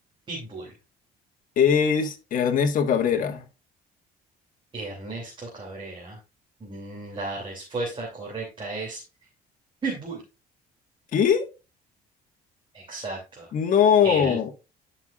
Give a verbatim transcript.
Pitbull. Es Ernesto Cabrera. Ernesto Cabrera. Mm, La respuesta correcta es Pitbull. ¿Qué? Exacto. El, No.